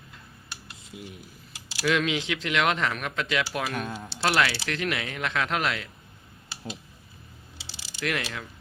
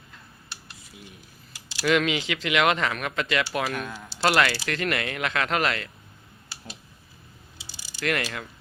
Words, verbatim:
เออมีคลิปที่แล้วก็ถามครับประแจปอนเท่าไหร่ซื้อที่ไหนราคาเท่าไหร่ซื้อไหนครับ